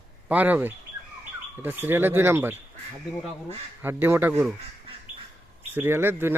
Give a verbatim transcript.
পার হবে। এটা সিরিয়ালের দুই নাম্বার, হাড্ডি মোটা গরু, হাড্ডি মোটা গরু সিরিয়ালের দুই